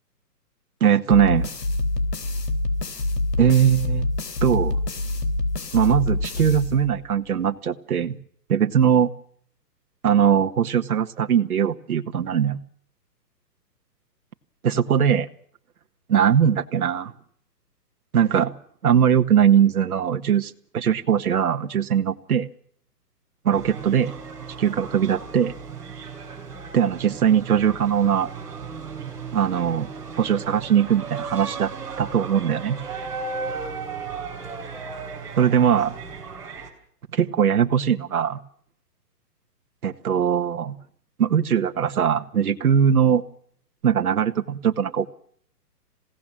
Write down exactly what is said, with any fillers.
えーっとね、えーっと、まあ、まず地球が住めない環境になっちゃって、で、別の、あの、星を探す旅に出ようっていうことになるんだよ。で、そこで、何人だっけな。なんか、あんまり多くない人数の宇宙、宇宙飛行士が宇宙船に乗って、まあ、ロケットで地球から飛び立って、で、あの、実際に居住可能な、あの、星を探しに行くみたいな話だったと思うんだよね。それでまあ、結構ややこしいのが、えっと、まあ、宇宙だからさ、時空のなんか流れとかもちょっとなんか